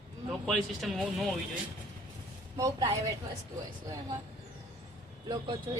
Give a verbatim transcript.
લોકવાળી system ન હોવી જોઈએ. બહુ પ્રાઇવેટ વસ્તુ હોય છે એમાં લોકો જોઈએ